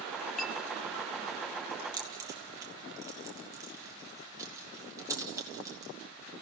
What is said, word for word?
(no speech)